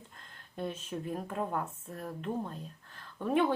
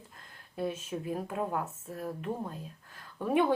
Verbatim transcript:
що він про вас думає. У нього